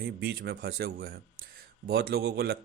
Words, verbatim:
बीच में फंसे हुए हैं। बहुत लोगों को लगता